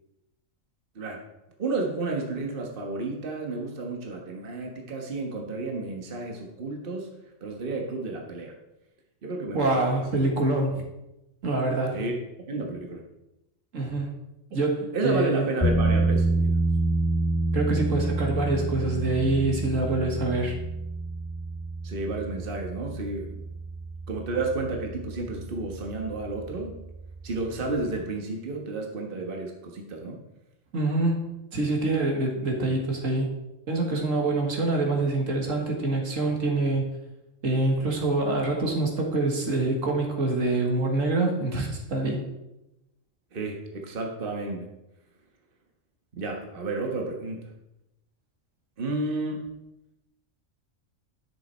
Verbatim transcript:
Claro. Uno, una de mis películas favoritas, me gusta mucho la temática, sí encontraría mensajes ocultos, pero sería el Club de la Pelea. Yo creo que me quedo con Wow, esa. peliculón, la verdad. Sí, tremenda película. Ujú. Yo Esa vale la pena ver eh, varias veces, digamos. creo que sí puedes sacar varias cosas de ahí si la vuelves a ver. Sí, varios mensajes, ¿no? Sí. Como te das cuenta que el tipo siempre estuvo soñando al otro, si lo sabes desde el principio, te das cuenta de varias cositas, ¿no? Ujú. Sí, sí, tiene de- de- detallitos ahí. Pienso que es una buena opción, además es interesante, tiene acción, tiene eh, incluso a ratos unos toques eh, cómicos de humor negro, entonces está bien. Sí, exactamente. Ya, a ver, otra pregunta. Mm,